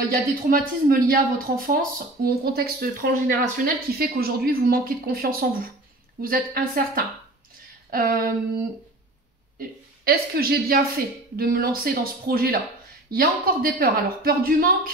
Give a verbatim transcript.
Il y a des traumatismes liés à votre enfance ou au contexte transgénérationnel qui fait qu'aujourd'hui vous manquez de confiance en vous. Vous êtes incertain. Euh, Est-ce que j'ai bien fait de me lancer dans ce projet-là? Il y a encore des peurs. Alors, peur du manque,